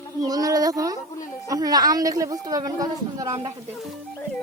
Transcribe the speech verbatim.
বন্ধুরা দেখুন, আপনারা আম দেখলে বুঝতে পারবেন কত সুন্দর আমটা খেতে।